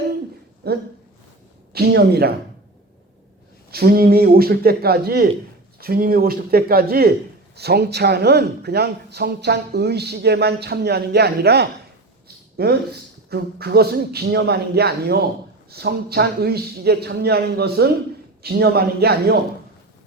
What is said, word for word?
기념이라. 주님이 오실 때까지 주님이 오실 때까지 성찬은 그냥 성찬 의식에만 참여하는 게 아니라 그, 그것은 기념하는 게 아니요. 성찬 의식에 참여하는 것은 기념하는 게 아니요.